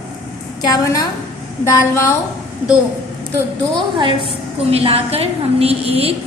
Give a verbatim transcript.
क्या बना, डालवाओ दो, तो दो हर्फ को मिलाकर हमने एक